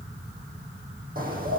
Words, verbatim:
(no speech)